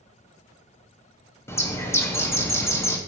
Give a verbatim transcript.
(no speech)